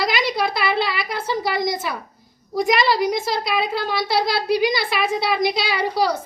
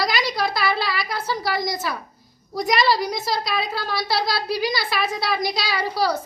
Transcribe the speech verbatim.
लगानीकर्ताहरूलाई आकर्षण गरिनेछ। उज्यालो भीमेश्वर कार्यक्रम अन्तर्गत विभिन्न साझेदार निकायहरूको